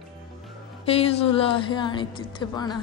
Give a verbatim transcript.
ही जुला आहे आणि तिथे पण आहे.